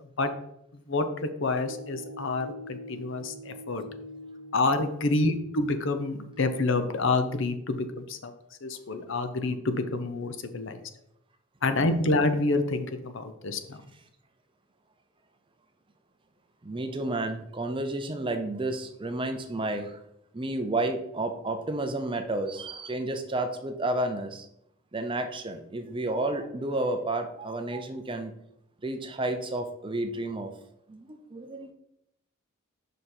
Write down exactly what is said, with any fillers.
but what requires is our continuous effort, our greed to become developed, our greed to become successful, our greed to become more civilized. And I'm glad we are thinking about this now. Me too, man. Conversation like this reminds my me why op- optimism matters. Change starts with awareness, then action. If we all do our part, our nation can reach heights of we dream of.